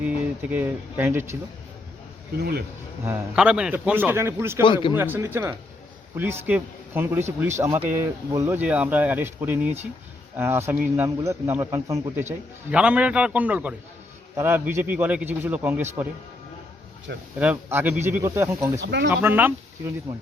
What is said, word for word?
থেকে ক্যান্ডিডেট ছিল তৃণমূলের। হ্যাঁ, কারা ব্যান্ড? পুলিশকে জানি, পুলিশকে কোনো অ্যাকশন নিচ্ছে না। পুলিশকে ফোন করেছি, পুলিশ আমাকে বললো যে আমরা অ্যারেস্ট করে নিয়েছি আসামির নামগুলো, কিন্তু আমরা কনফার্ম করতে চাই। যারা মেরে তারা কোন দল করে? তারা বিজেপি করে, কিছু কিছু লোক কংগ্রেস করে। এরা আগে বিজেপি করতে, এখন কংগ্রেস। আপনার নাম? চিরঞ্জিত মন্ডল।